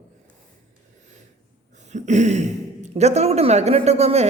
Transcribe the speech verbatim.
ଯେତେବେଳେ ଗୋଟେ ମ୍ୟାଗ୍ନେଟକୁ ଆମେ